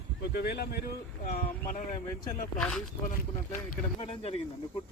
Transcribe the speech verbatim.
ఒకవేళ మీరు మన వెంచర్లో ప్లాట్ తీసుకోవాలనుకున్నట్లయితే ఇక్కడ ఇవ్వడం జరిగిందండి.